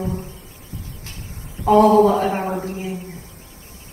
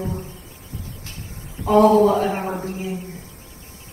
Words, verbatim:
all of our being.